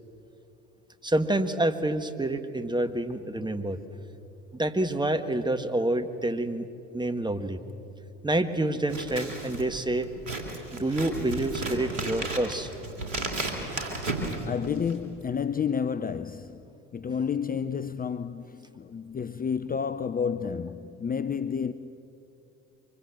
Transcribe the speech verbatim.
Sometimes I feel spirit enjoy being remembered. That is why elders avoid telling name loudly. Night gives them strength and they say, do you believe spirit hear us? I believe energy never dies. It only changes from if we talk about them. Maybe the